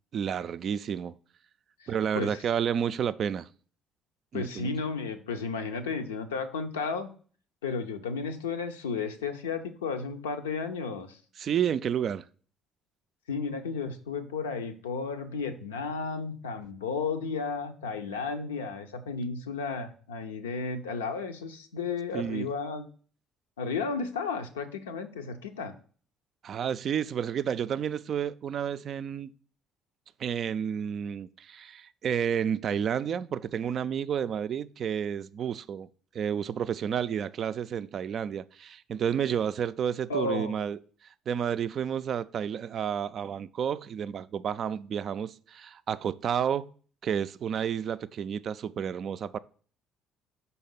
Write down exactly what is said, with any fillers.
larguísimo, pero la verdad que Pues, vale mucho la pena, pues mucho, sí, mucho. no, mi- pues imagínate, yo no te había contado, pero yo también estuve en el sudeste asiático hace un par de años. Sí, ¿en qué lugar? Sí, mira que yo estuve por ahí, por Vietnam, Camboya, Tailandia, esa península ahí de, al lado de eso es de Sí. arriba, arriba donde estabas, prácticamente, cerquita. Ah, sí, súper cerquita. Yo también estuve una vez en, en, en Tailandia, porque tengo un amigo de Madrid que es buzo, eh, buzo profesional y da clases en Tailandia. Entonces me llevó a hacer todo ese tour y de, Oh, Ma- de Madrid fuimos a, Taila- a, a Bangkok y de Bangkok bajam- viajamos a Koh Tao, que es una isla pequeñita, súper hermosa.